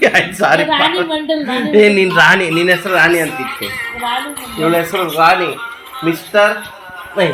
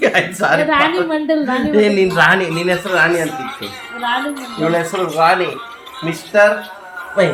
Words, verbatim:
ರಾಣಿ ಮಂಡಲ್ ನೀನ್ ರಾಣಿ ನಿನ್ನ ಹೆಸರು ರಾಣಿ ಅಂತಿತ್ತು ಇವಳ ಹೆಸರು ರಾಣಿ ಮಿಸ್ಟರ್